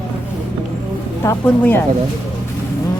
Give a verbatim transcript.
Tapon mo yan.